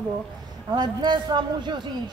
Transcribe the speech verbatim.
Ale dnes vám můžu říct,